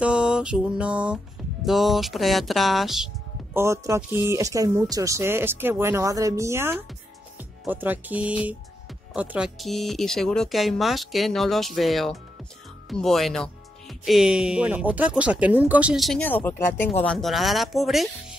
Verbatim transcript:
estos, uno, dos por ahí atrás, otro aquí, es que hay muchos, ¿eh? Es que bueno, madre mía, otro aquí, otro aquí y seguro que hay más que no los veo. Bueno, eh... bueno, otra cosa que nunca os he enseñado porque la tengo abandonada la pobre